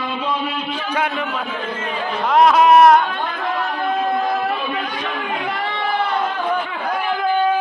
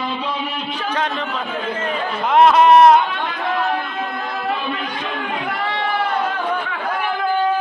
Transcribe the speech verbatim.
ਚੱਲ ਮਨ ਆਹਾ